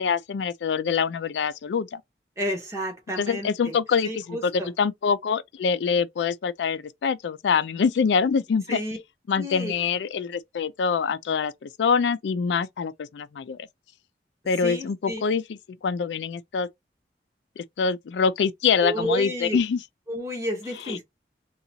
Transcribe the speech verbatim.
te hace merecedor de la una verdad absoluta. Entonces, es un Exactamente, poco sí, difícil, porque tú justo. tampoco le le puedes faltar el respeto. O sea, a mí me enseñaron de siempre Sí, sí. mantener el respeto a todas las personas, y más a las personas mayores. Pero es Sí, un poco sí. difícil cuando vienen estos estos roca izquierda, como dicen. Uy, uy, es difícil.